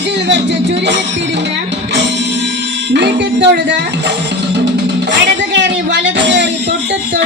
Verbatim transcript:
വെച്ച് ചുരുങ്ങിത്തിരിഞ്ഞ് നീട്ടിത്തൊഴുത് ഇടത് കയറി വലത് കയറി തൊട്ട്